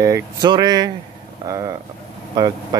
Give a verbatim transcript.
sore uh, pag, pag